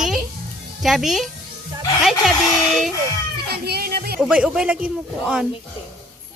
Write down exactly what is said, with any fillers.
Chubby? Hi, Chubby! Ubay-ubay lagi mo kuan.